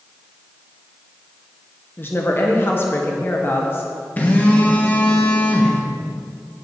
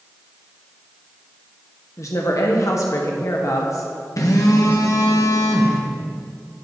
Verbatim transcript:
There's never any housebreaking hereabouts.